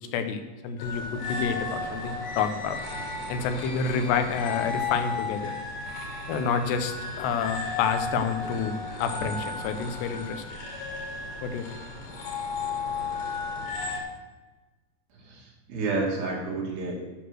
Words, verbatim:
study, something you could debate about, something to talk about, and something you revi- uh, refine together, uh, not just uh, passed down through apprenticeship. So I think it's very interesting. What do you think? Yes, I totally agree.